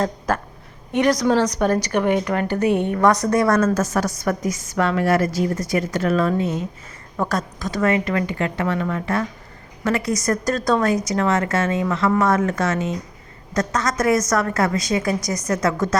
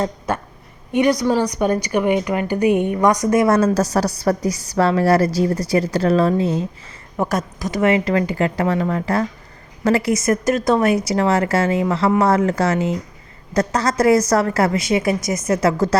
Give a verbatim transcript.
దత్త. ఈరోజు మనం స్మరించుకోబోయేటువంటిది వాసుదేవానంద సరస్వతి స్వామి గారి జీవిత చరిత్రలోని ఒక అద్భుతమైనటువంటి ఘట్టం అన్నమాట. మనకి శత్రుత్వం వహించిన వారు కానీ, మహమ్మారులు కానీ దత్తాత్రేయ స్వామికి అభిషేకం చేస్తే తగ్గుతా